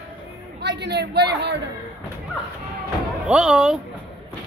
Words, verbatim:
Making it way harder. Uh-oh.